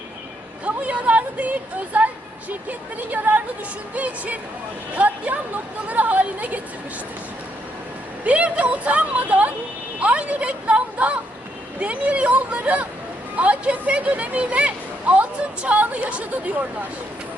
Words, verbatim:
kamu yararı değil, özel şirketlerin yararını düşündüğü için katliam noktaları haline getirmiştir. Bir de utanmadan aynı reklamda demir yolları A K P dönemiyle altın çağını yaşadı diyorlar.